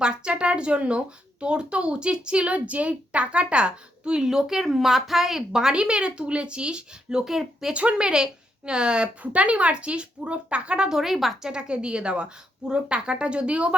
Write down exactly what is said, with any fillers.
বাচ্চাটার জন্য তোর তো উচিত ছিল যেই টাকাটা তুই লোকের মাথায় বাড়ি মেরে তুলেছিস, লোকের পেছন মেরে ফুটানি মারছিস, পুরো টাকাটা ধরেই বাচ্চাটাকে দিয়ে দেওয়া। পুরো টাকাটা যদিও